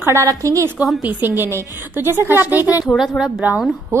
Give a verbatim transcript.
खड़ा रखेंगे, इसको हम पीसेंगे नहीं। तो जैसे कि आप देख रहे हैं थोड़ा थोड़ा ब्राउन हो